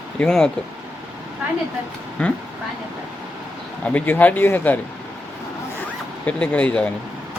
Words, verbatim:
એ શું હતું? હમ આ બીજું હાડિયું છે તારી? કેટલી લઈ જવાની?